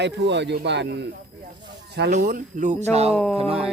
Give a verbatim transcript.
ไอ้พวกอยู่บ้านชาลูนลูกสาวขน้อย